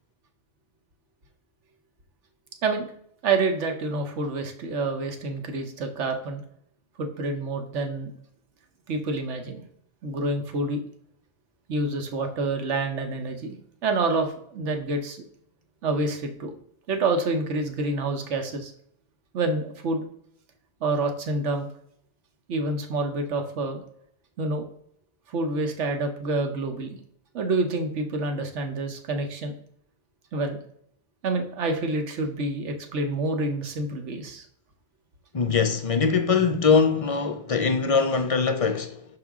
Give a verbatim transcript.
I mean, I read that you know food waste uh, waste increase the carbon footprint more than people imagine. Growing food uses water, land, and energy, and all of that gets uh, wasted too. It also increases greenhouse gases when food uh, rots in dump. Even small bit of uh, you know food waste add up uh, globally. Uh, do you think people understand this connection well? I mean, I feel it should be explained more in simple ways. Yes, many people don't know the environmental effects.